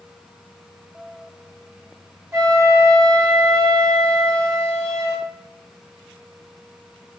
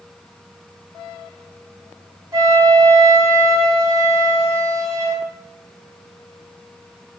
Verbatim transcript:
(no speech)